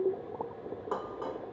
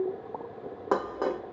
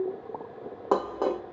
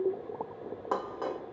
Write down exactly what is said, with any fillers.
(no speech)